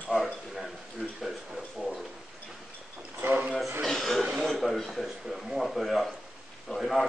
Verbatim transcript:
arktinen yhteistyöfoorumi. Se on myös muita yhteistyömuotoja, joihin